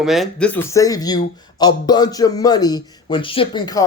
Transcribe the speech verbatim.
man. This will save you a bunch of money when shipping cars.